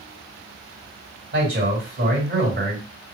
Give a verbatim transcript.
By Joe Floyd Hurlburt